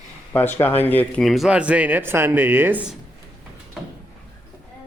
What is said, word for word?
Başka hangi etkinliğimiz var? Zeynep sendeyiz.